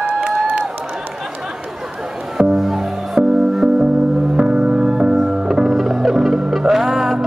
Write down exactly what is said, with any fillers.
(no speech)